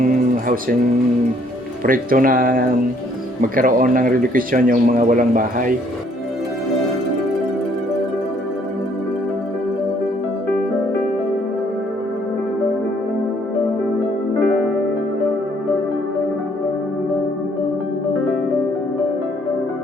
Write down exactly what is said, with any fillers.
Housing proyekto na magkaroon ng relocation yung mga walang bahay.